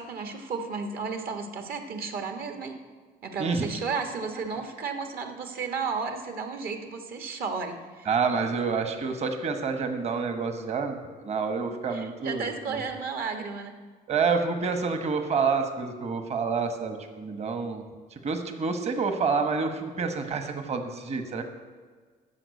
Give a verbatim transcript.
eu acho fofo, mas olha só, você tá certo, tem que chorar mesmo, hein? É pra você chorar. Se você não ficar emocionado, você na hora, você dá um jeito, você chore. Ah, mas eu acho que eu, só de pensar já me dá um negócio já. Na hora eu vou ficar muito. Já tá escorrendo uma lágrima, né? É, eu fico pensando o que eu vou falar, as coisas que eu vou falar, sabe? Tipo, me dá um. Tipo, eu, tipo, eu sei que eu vou falar, mas eu fico pensando, cara, será que eu falo desse jeito? Será que